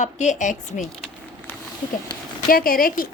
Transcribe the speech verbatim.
आपके एक्स में, ठीक है। क्या कह रहे हैं कि